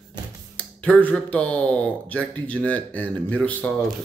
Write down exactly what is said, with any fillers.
Terz Reptol, Jack DeJohnette, and Miroslav